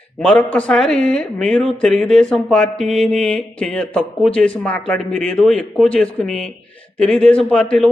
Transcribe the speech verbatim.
మరొక్కసారి మీరు తెలుగుదేశం పార్టీని తక్కువ చేసి మాట్లాడి మీరు ఏదో ఎక్కువ చేసుకుని తెలుగుదేశం పార్టీలో